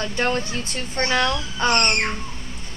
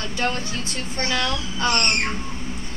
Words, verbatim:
done with YouTube for now. Um,